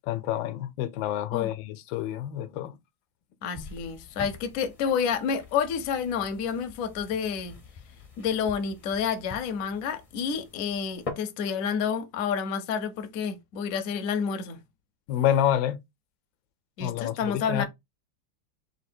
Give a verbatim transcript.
tanta vaina, de trabajo, Oh, de estudio, de todo. así es. ¿Sabes qué? Te, te voy a... Me, oye, ¿sabes? No, envíame fotos de, de lo bonito de allá, de Manga, y eh, te estoy hablando ahora más tarde porque voy a ir a hacer el almuerzo. Bueno, vale, Listo, hablamos estamos ahorita. hablando.